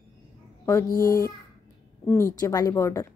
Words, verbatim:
और ये नीचे वाली बॉर्डर।